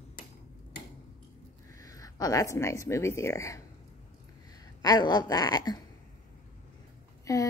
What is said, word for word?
Oh, that's a nice movie theater. I love that. And